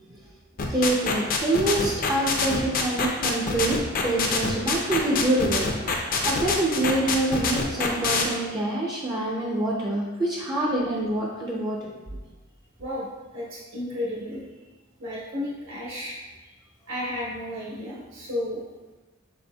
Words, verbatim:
They were placed outside the conduct control stations back in the Jubilee. Apparently, it was a mix of volcanic ash, lime, and water, which hardened and wa- underwater. Wow, that's incredible. Volcanic ash. I had no idea. So,